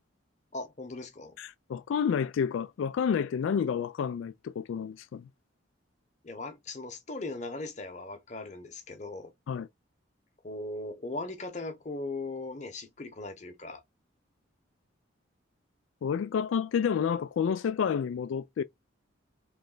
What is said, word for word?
あ、本当ですか？わかんないっていうか、わかんないって何がわかんないってことなんですかね。いや、わ、そのストーリーの流れ自体はわかるんですけど、はい。こう、終わり方がこう、ね、しっくりこないというか、終わり方ってでもなんかこの世界に戻って